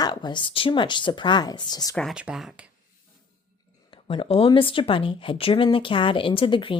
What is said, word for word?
That was too much surprise to scratch back. When old Mister Bunny had driven the cat into the green